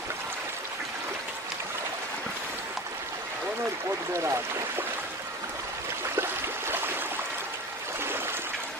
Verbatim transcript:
Onde pode berar?